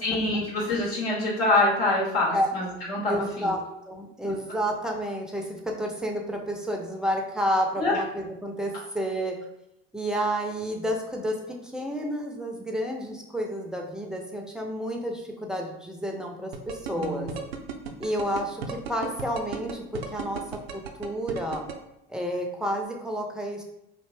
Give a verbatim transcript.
Sim, que você já tinha dito: "Ai, tá, eu faço", mas você não estava afim. Exato, exatamente. Aí você fica torcendo pra pessoa desmarcar, pra alguma coisa acontecer. E aí das co das pequenas às grandes coisas da vida, assim, eu tinha muita dificuldade de dizer não para as pessoas. E eu acho que parcialmente porque a nossa cultura, eh, quase coloca isso